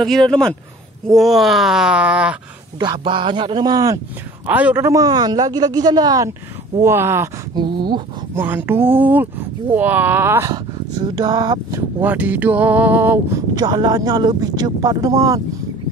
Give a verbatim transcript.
lagi teman-teman. Wah, udah banyak teman-teman. Ayo teman-teman, lagi-lagi jalan. Wah, uh, mantul. Wah, sedap. Wadidaw, jalannya lebih cepat teman-teman.